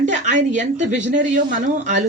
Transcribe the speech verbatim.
అంటే ఆయన ఎంత విజనరీయో మనం ఆలోచించాలి.